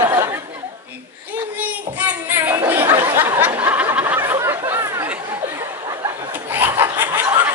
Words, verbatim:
Ini karena ini.